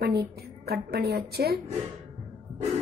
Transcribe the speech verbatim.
பண்ணி கட் பண்ணியாச்சு.